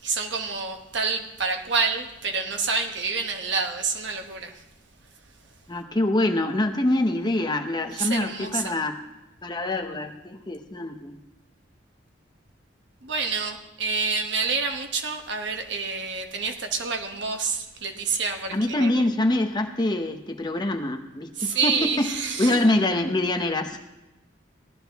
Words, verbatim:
y son como tal para cual, pero no saben que viven al lado, es una locura. Ah, qué bueno, no tenía ni idea, la, ya me anoté para, para verla, qué interesante. Bueno, eh, me alegra mucho haber eh, tenido esta charla con vos, Leticia. Porque... A mí también, ya me dejaste este programa, ¿viste? Sí. Voy a ver medianeras.